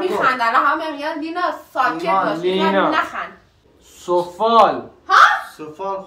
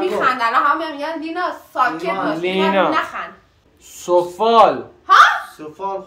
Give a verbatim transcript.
میخند الان همه میگن لینا ساکت باش نخند. سفال ها؟ سفال